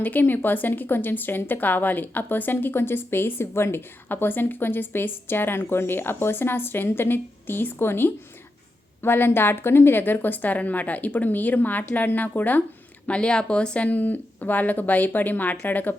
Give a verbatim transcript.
అందుకే మీ పర్సన్కి కొంచెం స్ట్రెంగ్త్ కావాలి. ఆ పర్సన్కి కొంచెం స్పేస్ ఇవ్వండి. ఆ పర్సన్కి కొంచెం స్పేస్ ఇచ్చారనుకోండి, ఆ పర్సన్ ఆ స్ట్రెంగ్త్ని తీసుకొని వాళ్ళని దాటుకొని మీ దగ్గరకు వస్తారనమాట. ఇప్పుడు మీరు మాట్లాడినా కూడా మళ్ళీ ఆ పర్సన్ వాళ్ళకు భయపడి మాట్లాడక